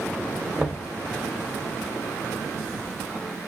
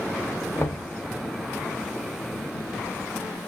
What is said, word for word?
(no speech)